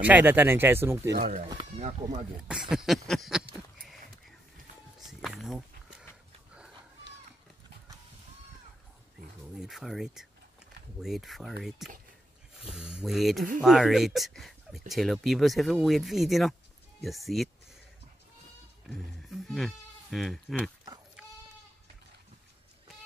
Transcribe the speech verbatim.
Siya data na siya sunog din. Alright. Nga ako magi. Si ano. People wait for it. Wait for it. Wait for it. I tell you people have to wait for it, you know. You see it. Mm-hmm. Mm-hmm.